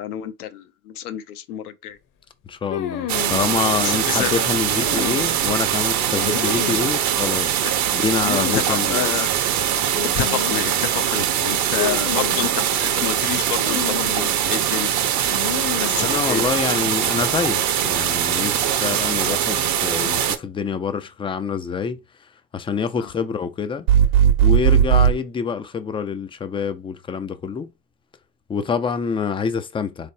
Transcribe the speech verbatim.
انا وانت لوس انجلوس المره الجايه ان شاء الله. طالما انت حبيتها من جي تي ايه وانا كمان حبيت جي تي ايه خلاص بينا على اتفق المكان. اتفقنا اتفقنا انت برضه انت انت ما قلتليش برضه انت برضه ايه الدنيا. بس انا والله يعني انا زيك يعني نفسي فعلا الواحد يشوف الدنيا بره شكلها عامله ازاي عشان ياخد خبره وكده ويرجع يدي بقى الخبره للشباب والكلام ده كله. وطبعا عايز استمتع